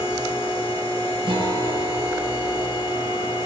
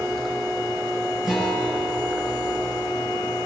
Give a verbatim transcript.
(no speech)